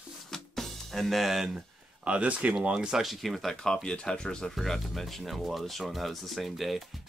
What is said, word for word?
And then uh, this came along. This actually came with that copy of Tetris. I forgot to mention it while I was showing that. It was the same day.